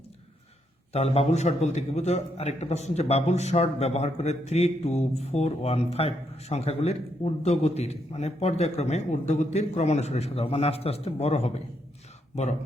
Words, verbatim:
তাহলে বাবুল শর্ট বলতে কি বুঝো? আরেকটা প্রশ্ন যে বাবুল শর্ট ব্যবহার করে three two four one five সংখ্যাগুলির ঊর্ধ্বগতির মানে পর্যায়ক্রমে ঊর্ধ্বগতির ক্রমানুসারে সাজাও, মানে আস্তে আস্তে বড় হবে, বড়